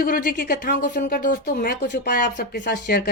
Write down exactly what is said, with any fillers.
गुरु जी की कथाओं को सुनकर दोस्तों मैं कुछ उपाय आप सबके साथ शेयर कर